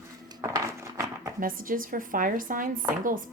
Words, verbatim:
Messages for fire signs singles